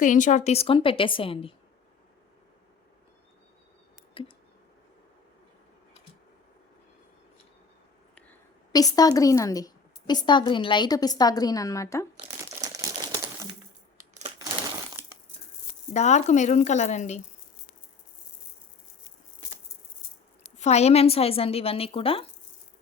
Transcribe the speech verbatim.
Screen shot తీసుకొని పెట్టేసేయండి. పిస్తా green అండి, పిస్తా గ్రీన్, లైట్ పిస్తా గ్రీన్ అనమాట. డార్క్ మెరూన్ కలర్ అండి. ఫైవ్ ఎంఎం సైజ్ అండి ఇవన్నీ కూడా.